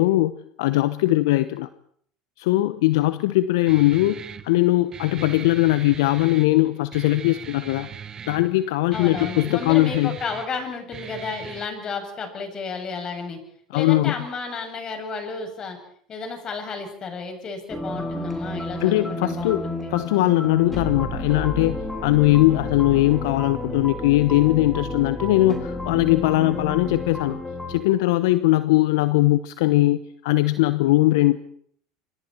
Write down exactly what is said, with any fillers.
ఆ జాబ్స్‌కి prepare అయితున్నా. So, ఈ జాబ్స్‌కి ప్రిపేర్ అయ్యే ముందు ఆహ్, నేను అంటే పర్టిక్యులర్‌గా నాకు ఈ జాబ్ అని నేను ఫస్ట్ సెలెక్ట్ చేసుకుంటాను కదా! దానికి కావాల్సినట్టు అవునవును. ముందర పుస్తకాలుంటాయి. మీకొక అవగాహన ఉంటుంది గదా! ఇలాంటి జాబ్స్‌కి అప్లై చేయాలి అలాగని. లేదంటే అవునవును. అమ్మ, నాన్నగారు వాళ్ళు స ఏదైనా సలహాలిస్తారా? ఇది చేస్తే బావుంటుందమ్మా, ఇలా అంటే చదువుకుంటే ఫస్టు, బావుంటుంది. ఫస్ట్ వాళ్ళు నన్నడుగుతారనమాట. ఎలా అంటే ఆహ్, "నువ్వేం అసలు నువ్వేం కావాలనుకుంటున్నావు? నీకు ఏ దేని మీద ఇంట్రెస్ట్ ఉందంటే" నేను వాళ్ళకి పలానా, పలానా అని చెప్పేసాను. చెప్పిన తర్వాత ఇప్పుడు నాకు, నాకు బుక్స్ కని, ఆహ్, నెక్స్ట్ నాకు రూమ్ రెంట్